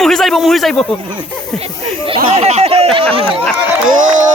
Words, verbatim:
মুহি যাইব মুহি যাইব